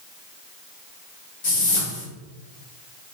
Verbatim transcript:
(no speech)